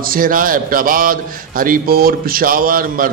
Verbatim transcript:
Sehra, Abbottabad, Haripur, Peshawar,